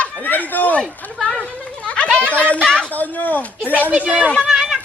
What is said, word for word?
Halika dito! Ano ba? Bitawan niyo, bitawan niyo! Isipin niyo yung mga anak